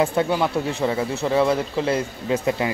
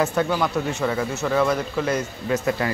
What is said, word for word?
Price থাকবে মাত্র দুশো টাকা। দুশো টাকা বাজেট করলে এই ব্রেসলেটটা